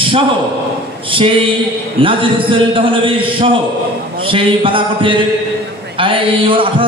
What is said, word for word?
সহ সেই নাজির হোসেন দহলভী সহ সেই বালাকোটের